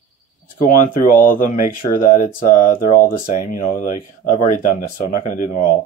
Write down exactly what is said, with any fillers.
let's go on through all of them, make sure that it's uh, they're all the same. You know, like I've already done this, so I'm not going to do them all.